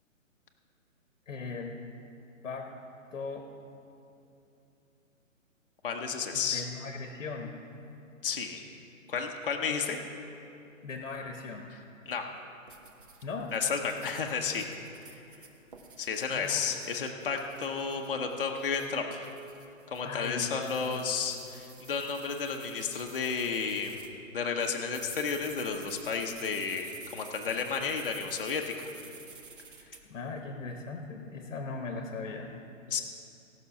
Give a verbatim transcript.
¿Cuál de esos es? Sí. ¿Cuál, cuál me dijiste? No, no, estás mal. Sí, sí, ese no es. Es el pacto Molotov-Ribbentrop. Como tales son los dos nombres de los ministros de, de Relaciones Exteriores de los dos países de, como tal, de Alemania y la Unión Soviética.